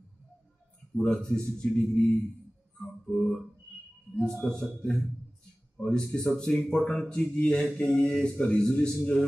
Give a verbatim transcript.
पूरा three sixty degree आप use कर सकते हैं। और इसकी सबसे इम्पोर्टेंट चीज़ ये है कि ये इसका रिजोल्यूशन जो है